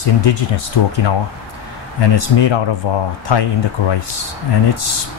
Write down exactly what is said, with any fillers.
It's indigenous to Okinawa, and it's made out of uh, Thai indica rice, and it's